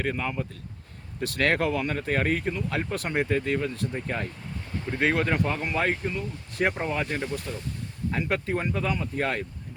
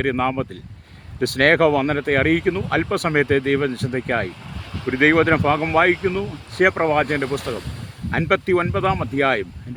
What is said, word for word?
ഒരു നാമത്തിൽ ഒരു സ്നേഹവന്ദനത്തെ അറിയിക്കുന്നു. അല്പസമയത്തെ ദൈവനിശ്ചിതയ്ക്കായി ഒരു ദൈവവചന ഭാഗം വായിക്കുന്നു. യശയ്യാ പ്രവാചകൻ്റെ പുസ്തകം അൻപത്തി ഒൻപതാം അധ്യായം